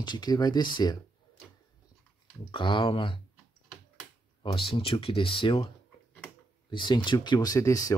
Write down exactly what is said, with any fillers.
que ele vai descer. Com calma. Ó, sentiu que desceu. E sentiu que você desceu.